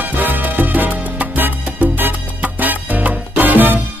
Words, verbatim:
(no speech)